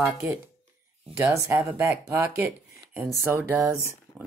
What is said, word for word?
pocket does have a back pocket, and so does